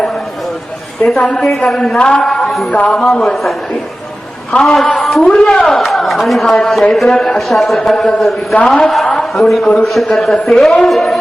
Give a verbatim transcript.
ते सांगते कारण नाक कामामुळे सांगते. हा सूर्य आणि हा जयद्रथ अशा प्रकारचा जर विकास कोणी करू शकत असेल